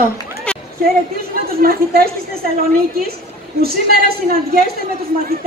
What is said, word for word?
Χαιρετίζουμε τους μαθητές της Θεσσαλονίκης που σήμερα συναντιέστε με τους μαθητές